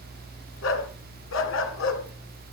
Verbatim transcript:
(no speech)